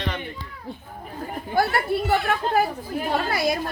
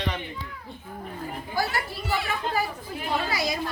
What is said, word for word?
ওই king cobra কোথায় ধরো না এর